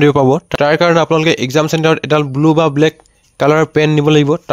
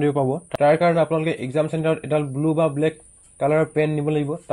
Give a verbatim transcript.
দিব পাব তাৰ কাৰণে আপোনালোকে এক্সাম চেণ্টাৰত এডাল ব্লু বা ব্লেক কালাৰৰ পেন নিব লাগিব